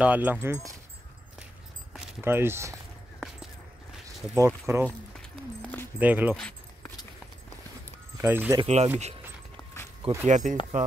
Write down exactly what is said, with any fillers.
डाल रहा हूँ। गाइस सपोर्ट करो, देख लो गाइस, देख लो अभी कुतिया थी।